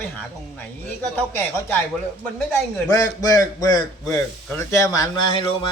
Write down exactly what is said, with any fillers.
ไปหาตรงไหนก็เท่าแก่เขาจ่ายหมดเลยมันไม่ได้เงินเบิกเบิกเบิกเบิกเขาจะแจ้งมันมาให้รู้มา